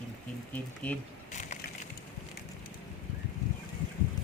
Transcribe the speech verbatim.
กินกินกินกิน